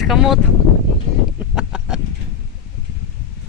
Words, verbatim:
Kamot.